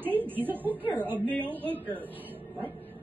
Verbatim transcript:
He's a hooker, a male hooker. Right?